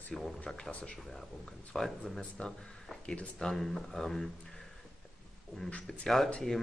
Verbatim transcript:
oder klassische Werbung. Im zweiten Semester geht es dann ähm, um Spezialthemen.